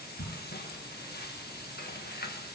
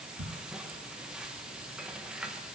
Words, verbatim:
(no speech)